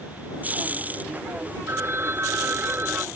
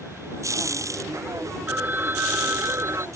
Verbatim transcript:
(no speech)